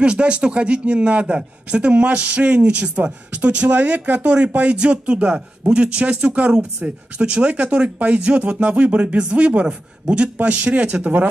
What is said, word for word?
убеждать, что ходить не надо, что это мошенничество, что человек, который пойдет туда, будет частью коррупции, что человек, который пойдет вот на выборы без выборов, будет поощрять это воровство.